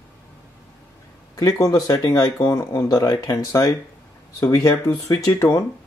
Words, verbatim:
Click on the setting icon on the right hand side. So we have to switch it on.